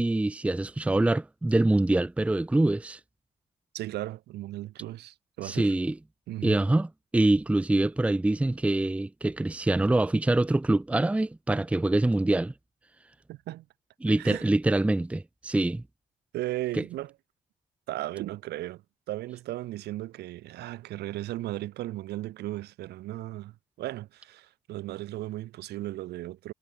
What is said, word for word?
y si has escuchado hablar del Mundial, pero de clubes. Sí, claro, el Mundial de Clubes, que va a ser. Sí, y Ujú. ajá. E inclusive por ahí dicen que, que Cristiano lo va a fichar otro club árabe para que juegue ese Mundial. Liter- literalmente, sí. Sí, Que, no, también no creo. También estaban diciendo que, ah, que regrese al Madrid para el Mundial de Clubes, pero no. Bueno, lo del Madrid lo veo muy imposible, lo de otro.